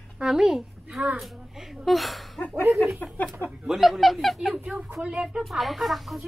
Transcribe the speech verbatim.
আমি হ্যাঁ বলি বলি বলি ইউটিউব খুললে একটা তারকা রাক্ষস